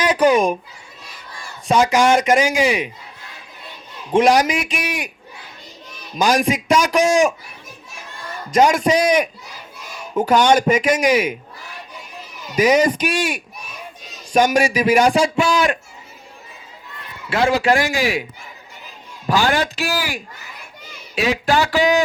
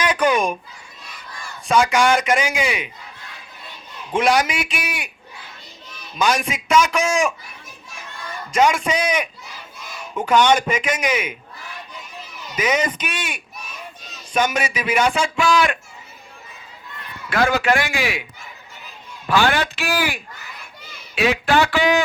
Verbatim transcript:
को साकार करेंगे, गुलामी की मानसिकता को जड़ से उखाड़ फेंकेंगे, देश की समृद्ध विरासत पर गर्व करेंगे, भारत की एकता को